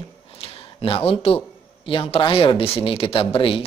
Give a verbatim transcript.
Nah, untuk yang terakhir di sini kita beri